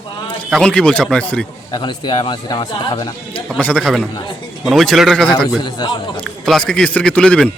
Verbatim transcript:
এখন কি বলছে আপনার স্ত্রী? এখন স্ত্রী আমার সাথে আমার সাথে খাবে না। আপনার সাথে খাবে না? মানে ওই ছেলেটার কাছে থাকবে? তাহলে আজকে কি স্ত্রীকে তুলে দিবেন?